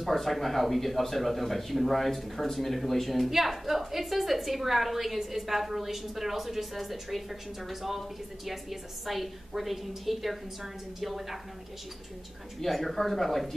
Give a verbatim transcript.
This part is talking about how we get upset about them by human rights and currency manipulation. Yeah, it says that saber rattling is, is bad for relations, but it also just says that trade frictions are resolved because the D S B is a site where they can take their concerns and deal with economic issues between the two countries. Yeah, your card's about like